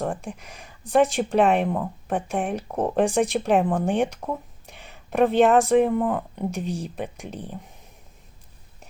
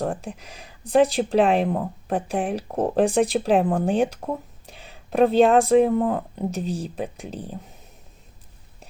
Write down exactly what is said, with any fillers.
пров'язувати. Зачіпляємо петельку, зачіпляємо нитку, пров'язуємо дві петлі.